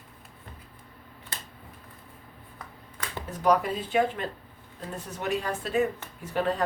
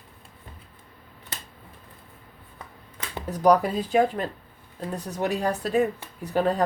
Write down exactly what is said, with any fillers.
is blocking his judgment. And this is what he has to do. He's going to have